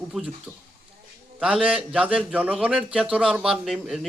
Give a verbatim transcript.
উপযুক্ত। তাহলে যাদের জনগণের চেতনার মান